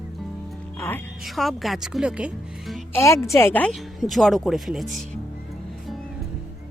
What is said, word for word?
আর সব গাছগুলোকে এক জায়গায় জড়ো করে ফেলেছি।